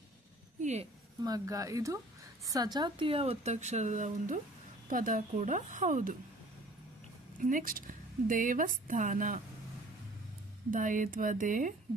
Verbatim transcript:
A ಮಗ್ಗ. ಇದು ಸಜಾತಿಯ ಒತ್ತಕ್ಷರದ ಒಂದು ಪದ ಕೂಡ ಹೌದು. ನೆಕ್ಸ್ಟ್ ದೇವಸ್ಥಾನ. ದಾಯತ್ವ ದೇ